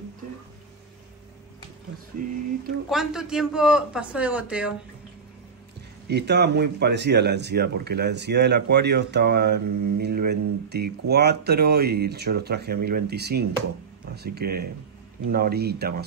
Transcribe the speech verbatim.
Despacito. ¿Cuánto tiempo pasó de goteo? Y estaba muy parecida a la densidad, porque la densidad del acuario estaba en mil veinticuatro y yo los traje a mil veinticinco. Así que una horita más.